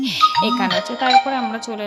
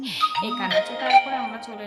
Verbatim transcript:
এখানে আছে। তারপরে আমরা চলে